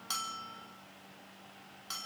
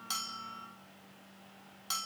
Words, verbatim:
(no speech)